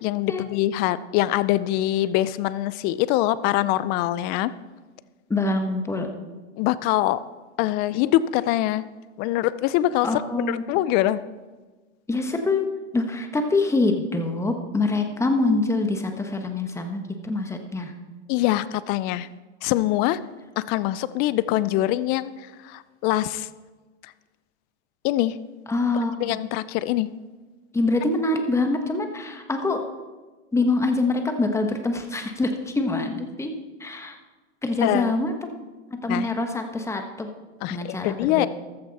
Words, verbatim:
Yang dipeliha yang ada di basement si itu loh, paranormalnya. Bang Pul. Bakal uh, hidup katanya. Menurutku sih bakal oh. seru. Menurutmu gimana? Ya seru. Loh, tapi hidup mereka muncul di satu film yang sama gitu maksudnya? Iya katanya. Semua akan masuk di The Conjuring yang last ini. Oh. Yang terakhir ini. Ya berarti menarik banget. Cuman aku bingung aja mereka bakal bertemu gimana sih? Kerjasama uh, atau atau nah. meneror satu-satu? Ah, itu dia.